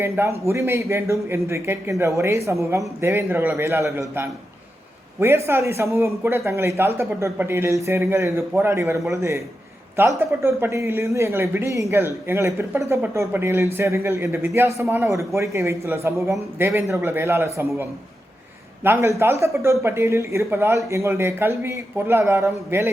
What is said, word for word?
வேண்டாம், உரிமை வேண்டும் என்று கேட்கின்ற ஒரே சமூகம் தேவேந்திரகுல வேளாளர்கள் தான். உயர்சாதி சமூகம் கூட தங்களை தாழ்த்தப்பட்டோர் பட்டியலில் சேருங்கள் என்று போராடி வரும் பொழுது, தாழ்த்தப்பட்டோர் பட்டியலிலிருந்து எங்களை விடுவீங்கள், எங்களை பிற்படுத்தப்பட்டோர் பட்டியலில் சேருங்கள் என்று வித்தியாசமான ஒரு கோரிக்கை வைத்துள்ள சமூகம் தேவேந்திரகுல வேளாளர் சமூகம். நாங்கள் தாழ்த்தப்பட்டோர் பட்டியலில் இருப்பதால் எங்களுடைய கல்வி, பொருளாதாரம், வேலை